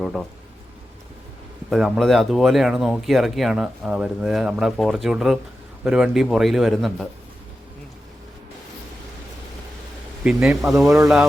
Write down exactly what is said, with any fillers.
കേട്ടോ. അപ്പോൾ നമ്മളത് അതുപോലെയാണ് നോക്കി ഇറക്കിയാണ് വരുന്നത്. നമ്മുടെ ഫോർച്യൂണർ ഒരു വണ്ടിയും പുറയിൽ വരുന്നുണ്ട്. പിന്നെയും അതുപോലുള്ള